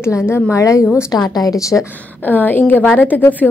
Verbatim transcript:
இருந்து மழையும் ஸ்டார்ட் ஆயிடுச்சு. இங்க வரதுக்கு